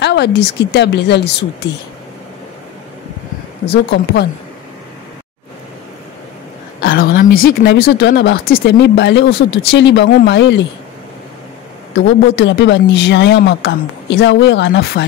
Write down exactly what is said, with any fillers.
awa discutable za lisouté zo comprendre. Alors la musique na biso to na ba artiste mi balé oso to tcheli bango maele to roboto na pe ba nigérian makambo eza wera na fali